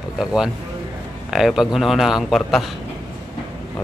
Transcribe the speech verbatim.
Pagkakuan ay paghuna-una ang kwarta.